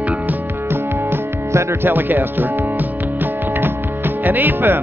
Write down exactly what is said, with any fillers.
Fender Telecaster. And Ethan.